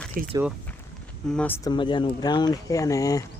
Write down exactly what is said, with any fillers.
થી જો મસ્ત મજાનું ગ્રાઉન્ડ છે અને